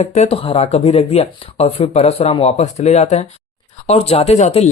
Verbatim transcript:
तो हरा कर भी रख दिया और फिर परशुराम वापस चले जाते हैं और जाते जाते